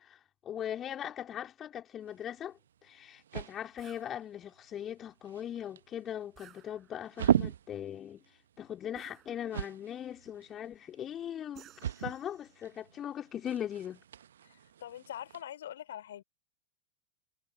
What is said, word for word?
وهي بقى كانت عارفة، كانت في المدرسة، كانت عارفة هي بقى اللي شخصيتها قوية وكده، وكانت بتقعد بقى فاهمة ت- تاخد لنا حقنا مع الناس ومش عارف ايه، فاهمة؟ بس كانت في مواقف كتير لذيذة. طب انت عارفه انا عايزه اقول لك على حاجه.